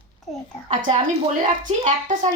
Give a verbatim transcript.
আচ্ছা আমি বলে রাখছি, একটা শাড়ি